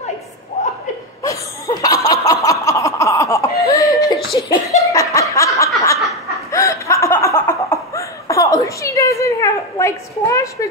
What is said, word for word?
Like squash. she, oh, she doesn't have like squash, but